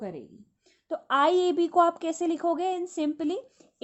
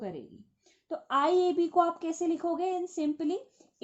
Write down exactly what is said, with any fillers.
करेगी। तो आई A B को आप कैसे लिखोगे? इन सिंपली